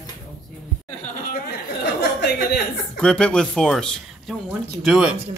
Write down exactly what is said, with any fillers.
I don't think it is. Grip it with force. I don't want to. Do it.